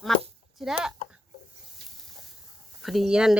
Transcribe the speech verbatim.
มัดสิได้พอดีนั่นเด้